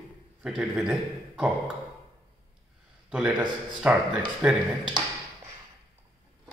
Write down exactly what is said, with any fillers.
fitted with a cork. So let us start the experiment.